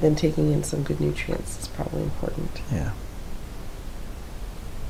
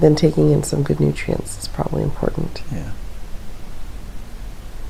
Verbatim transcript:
then taking in some good nutrients is probably important. Yeah.